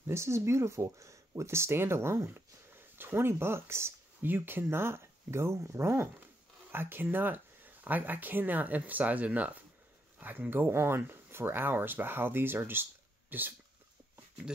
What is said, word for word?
This is beautiful with the stand alone. twenty bucks. You cannot go wrong. I cannot, I, I cannot emphasize it enough. I can go on for hours about how these are just, just